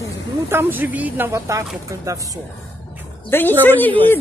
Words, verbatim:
Ну там же видно вот так вот, когда все. Да ничего не видно.